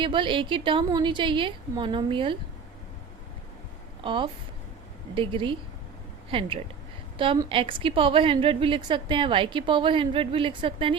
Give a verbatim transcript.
केवल एक ही टर्म होनी चाहिए, मोनोमियल ऑफ डिग्री हंड्रेड। तो हम x की पावर हंड्रेड भी लिख सकते हैं, y की पावर हंड्रेड भी लिख सकते हैं,